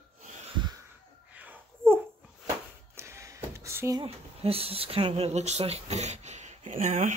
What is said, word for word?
Woo. So yeah, this is kind of what it looks like right now.